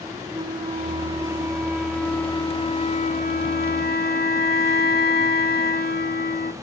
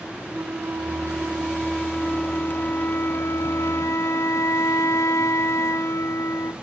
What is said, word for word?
(no speech)